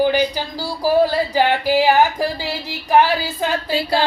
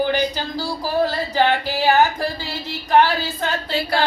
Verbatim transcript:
ਚੰਦੂ ਕੋਲ ਜਾ ਕੇ ਆਖਦੇ ਜੀ ਕਰ ਸਤਿਕਾਰ।